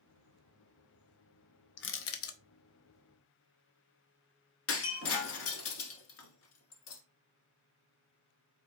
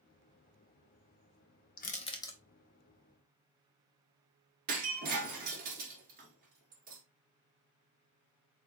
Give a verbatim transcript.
(no speech)